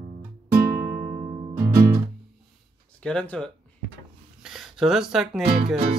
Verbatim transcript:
Let's get into it. So this technique is